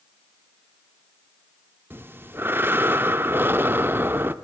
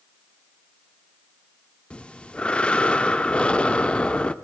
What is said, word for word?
(no speech)